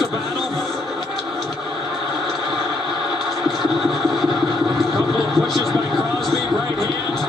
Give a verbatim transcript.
The battle. Couple of pushes by Crosby, right hand.